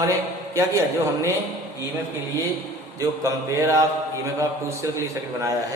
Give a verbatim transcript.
हमने क्या किया, जो हमने ईएमएफ के लिए जो compare of EMF of to cell के लिए सर्किट बनाया है